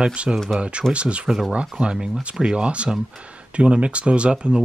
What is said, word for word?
types of uh, choices for the rock climbing. That's pretty awesome. Do you want to mix those up in the